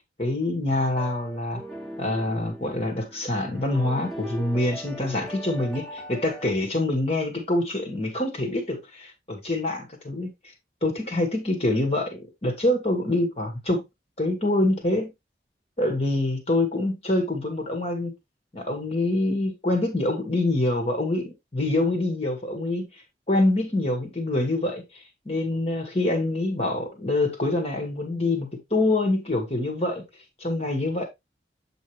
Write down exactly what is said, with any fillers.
cái nhà nào là, ờ, gọi là, đặc sản văn hóa của vùng miền, xong người ta giải thích cho mình ấy, người ta kể cho mình nghe những cái câu chuyện mình không thể biết được ở trên mạng các thứ ấy. Tôi thích hay thích cái kiểu như vậy. Đợt trước tôi cũng đi khoảng chục cái tour như thế, tại vì tôi cũng chơi cùng với một ông anh là ông ấy quen biết nhiều, ông cũng đi nhiều và ông ấy vì ông ấy đi nhiều và ông ấy quen biết nhiều những cái người như vậy, nên, ơ, khi anh ấy bảo đợt cuối tuần này anh muốn đi một cái tour như kiểu kiểu như vậy, trong ngày như vậy.